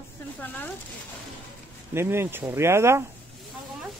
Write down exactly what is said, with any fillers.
¿Empanadas? ¿Le vienen chorreada? ¿Algo más?